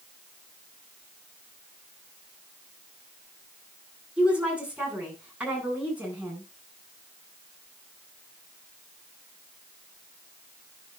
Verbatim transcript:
He was my discovery, and I believed in him.